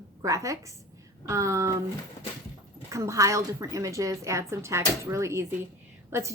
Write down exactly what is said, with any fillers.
graphics, um, compile different images, add some text, really easy. Let's